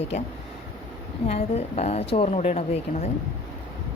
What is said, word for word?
ഉപയോഗിക്കാം. ഞാനിത് ചോറിനൂടെയാണ് ഉപയോഗിക്കുന്നത്.